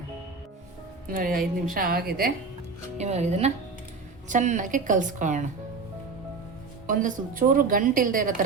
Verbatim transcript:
ನೋಡಿ ಐದು ನಿಮಿಷ ಆಗಿದೆ. ಇವಾಗ ಇದನ್ನು ಚೆನ್ನಾಗಿ ಕಲಿಸ್ಕೊಳ್ಳೋಣ. ಒಂದು ಚೂರು ಗಂಟು ಇಲ್ಲದೆ ಇರೋ ಥರ